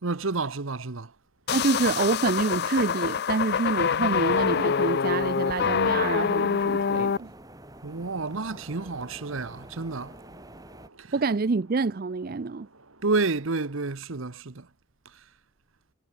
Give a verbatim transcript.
我知道知道知道。它就是藕粉那种质地，但是是那种透明的，你可以可能加那些辣椒面啊或者什么之类的。哇，那挺好吃的呀，真的。我感觉挺健康的，应该能。对对对，是的是的。